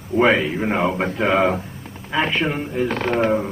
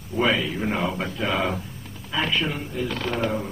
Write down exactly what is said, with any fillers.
way, you know, but uh, action is... Uh,